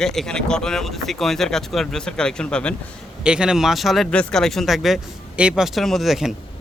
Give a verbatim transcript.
এখানে কটনের মধ্যে সিকোয়েন্সের কাজ করা ড্রেসের কালেকশন পাবেন। এখানে মাশালের ড্রেস কালেকশন থাকবে। এই পাঁচটার মধ্যে দেখেন